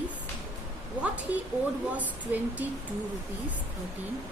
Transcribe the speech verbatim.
What he owed was twenty-two rupees thirteen